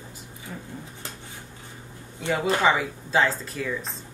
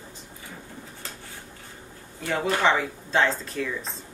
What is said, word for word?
Yeah, we'll probably dice the carrots.